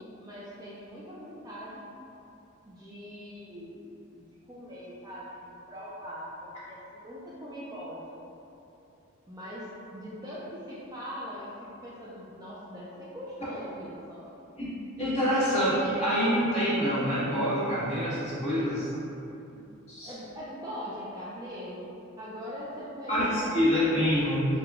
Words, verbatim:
mas tenho muita vontade de, de comer, sabe? De provar, porque assim, nunca comi bode. Mas de tanto que se fala, eu fico pensando, nossa, deve ser gostoso isso, ó. Interessante. Aí não tem, não, né? Bode, carneiro, essas coisas. É, é bode, é carneiro? Agora, se eu pensar Parecido, é aqui. primo.